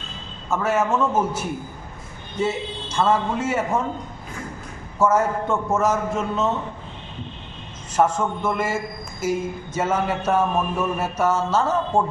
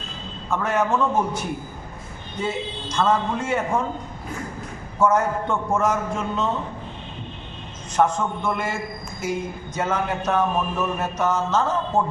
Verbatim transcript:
আমরা এমনও বলছি যে থানাগুলি এখন করায়ত্ত করার জন্য শাসক দলের এই জেলা নেতা, মণ্ডল নেতা, নানা